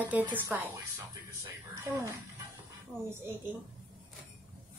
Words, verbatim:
Like and subscribe. Come on. Mom is eating.